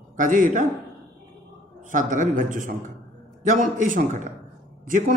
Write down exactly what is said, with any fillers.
কাজেই এটা সাত দ্বারা বিভাজ্য সংখ্যা। যেমন এই সংখ্যাটা যে কোনো